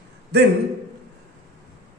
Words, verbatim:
Then